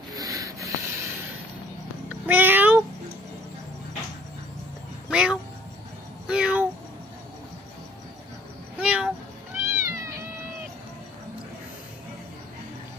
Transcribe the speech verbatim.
Meow. Meow. Meow. Meow.